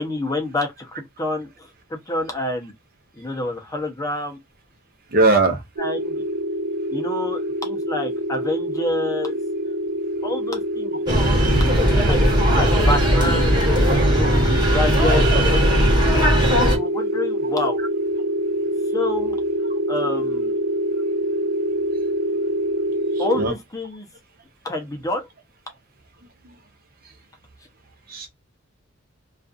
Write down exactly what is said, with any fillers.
Then he went back to Krypton, Krypton, and you know there was a hologram, Yeah. and you know things like Avengers, all those things. Then I just look at Batman, you know, with his gadgets and everything. I'm wondering, wow. So, um, all Yeah. these things can be done.